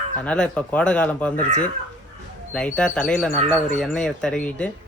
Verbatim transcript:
அதனால் இப்போ கோடை காலம் பிறந்துடுச்சு. லைட்டாக தலையில் நல்லா ஒரு எண்ணெயை தடவிட்டு